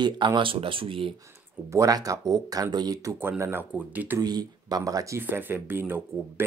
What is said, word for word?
an ka sɔrɔdasiw ye u bɔra ka o kan dɔ ye tu kɔnɔna na k'o détruire banbagaci fɛn fɛn bɛ yen nɔ k'o bɛɛ